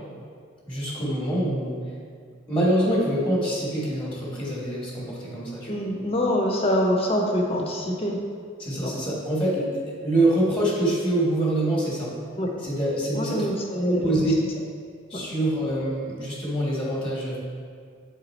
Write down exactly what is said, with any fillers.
Jusqu'au moment où malheureusement, ils pouvaient pas anticiper que les entreprises allaient se comporter comme ça, tu vois? Mmh, non, heu, ça ça on pouvait pas anticiper. C'est ça, Non. c'est ça. En fait, l l le reproche que je fais au gouvernement, c'est ça. Oui. C'est de c'est de Ouais, s'être non, trop c'est c'est reposé ça. Ouais. sur, hem, justement les avantages, heu